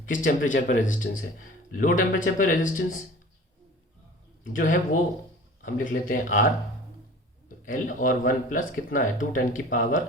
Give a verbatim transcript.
किस टेम्परेचर पर रेजिस्टेंस है? लो टेम्परेचर पर रेजिस्टेंस जो है वो हम लिख लेते हैं आर, एल और वन प्लस कितना है टू टेन की पावर